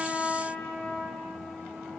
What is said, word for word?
(no speech)